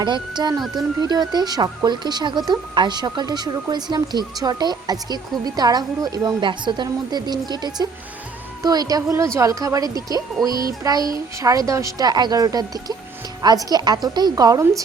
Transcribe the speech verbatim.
আর একটা নতুন ভিডিওতে সকলকে স্বাগতম। আজ সকালটা শুরু করেছিলাম ঠিক ছটায়। আজকে খুবই তাড়াহুড়ো এবং ব্যস্ততার মধ্যে দিন কেটেছে। তো এটা হলো জলখাবারের দিকে ওই প্রায় সাড়ে দশটা এগারোটার দিকে। আজকে এতটাই গরম